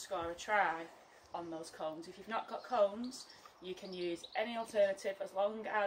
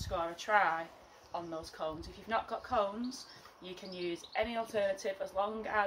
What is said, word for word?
score a try on those cones. If you've not got cones, you can use any alternative as long as